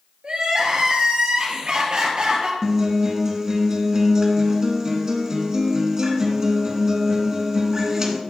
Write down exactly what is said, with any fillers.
(no speech)